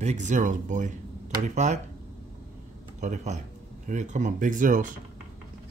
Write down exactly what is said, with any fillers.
Big zeros, boy. thirty-five? thirty-five. Here come on, big zeros.